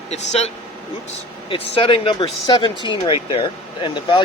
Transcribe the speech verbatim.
It's set, oops, it's setting number seventeen right there, and the value